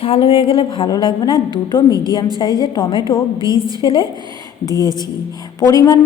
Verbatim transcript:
ঝাল হয়ে গেলে ভালো লাগবে না। দুটো মিডিয়াম সাইজের টমেটো বীজ ফেলে দিয়েছি। পরিমাণ